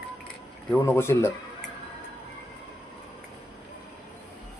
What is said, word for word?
ठेवू नको शिल्लक.